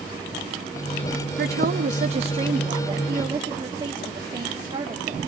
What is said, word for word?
Her tone was such a strange one that Theo lifted her face with a faint, startled look.